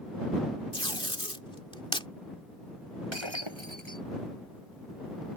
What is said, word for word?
(no speech)